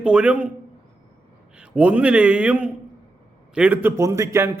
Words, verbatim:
പോലും ഒന്നിനെയും എടുത്ത് പൊന്തിക്കാൻ